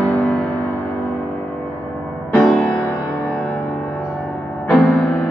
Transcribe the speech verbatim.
(no speech)